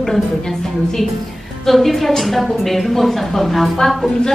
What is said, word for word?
đơn của nhà sản đối dịp. Rồi tiếp theo chúng ta cùng đến với một sản phẩm áo khoác cũng rất